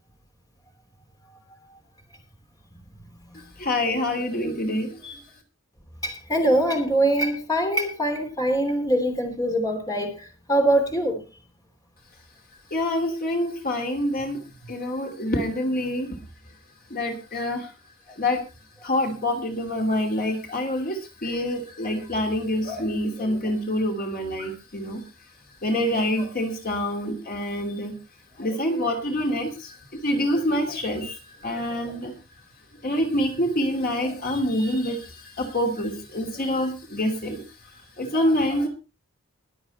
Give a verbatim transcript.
Hi, how are you doing today? Hello, I'm doing fine, fine, fine. Little confused about life. How about you? Yeah, I was doing fine. Then, you know, randomly that uh, that thought popped into my mind. Like I always feel like planning gives me some control over my life. You know, when I write things down and decide what to do next, it reduces my stress and you know it make me feel like I'm moving with a purpose instead of guessing. But sometimes